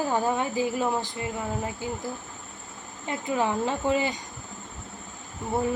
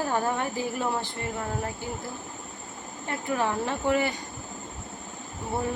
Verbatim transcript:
দাদাভাই দেখলো আমার শরীর ভালো না, কিন্তু একটু রান্না করে বলল